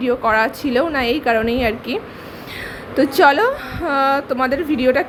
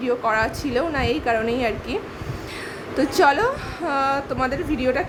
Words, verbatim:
Video করা ছিল না, এই কারণেই আর কি। তো চলো তোমাদের ভিডিওটা